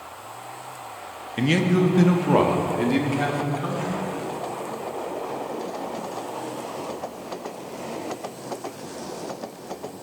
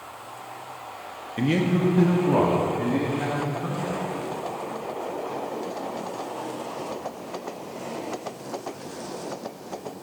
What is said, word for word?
And yet the bit of rock, and it cannot come.